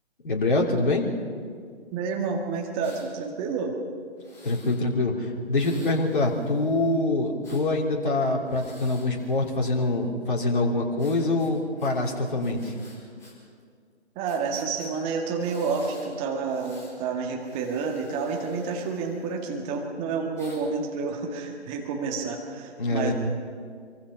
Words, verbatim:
Gabriel, tudo bem? Meu irmão, como é que tá? Tudo tranquilo? Tranquilo, tranquilo. Deixa eu te perguntar, tu, tu ainda tá praticando algum esporte, fazendo, fazendo alguma coisa ou paraste totalmente? Cara, essa semana eu tô meio off, que eu tava, tava me recuperando e tal, e também tá chovendo por aqui, então não é um bom momento pra eu recomeçar. É, Mas né?